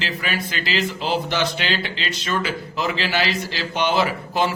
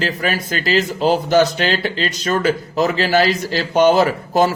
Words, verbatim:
different cities of the state, it should organize a power conference